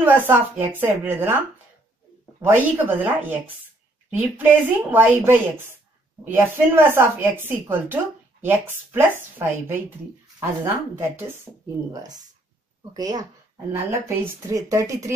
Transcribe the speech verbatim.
inverse of x எப்படி எழுதலாம்? y க்கு பதிலா x. Replacing y by x. F inverse of x equal to x plus five by three. அதுதான் that is inverse. Okay, yeah. நல்ல page thirty-three